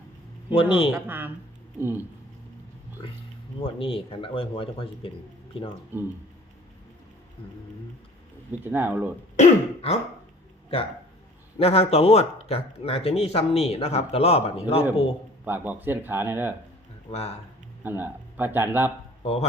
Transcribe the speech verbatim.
งวดนี้กับพามอืมงวดนี้คันเอาไว้หัวจะค่อยสิเป็นพี่น้องอืมอืมมิจฉาเอาโลด เอ้ากะแนวทางต่องวดกะน่าจะมีซ้ำนี่นะครับกะรอบบัดนี้รอบปูฝากบอกเส้นขาหน่อยเด้อว่านั่นน่ะพระอาจารย์รับ